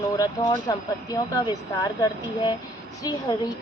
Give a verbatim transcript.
मनोरथों और संपत्तियों का विस्तार करती है। श्री हरि